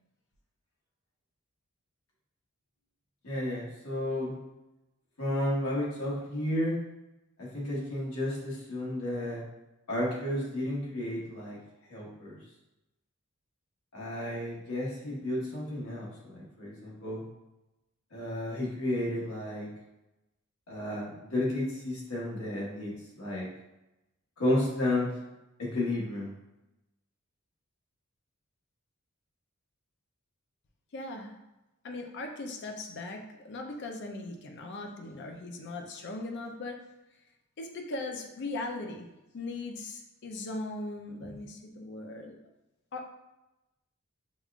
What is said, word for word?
Yeah, yeah. So from what we talked here, I think I can just assume that Arceus didn't create like helpers. I guess he built something else. Like for example, uh, he created like a delicate system that needs like constant equilibrium.